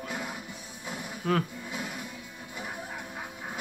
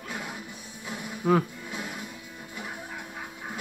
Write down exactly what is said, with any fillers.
Hmm.